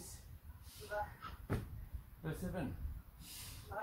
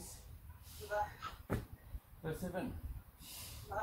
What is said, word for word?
Verse seven.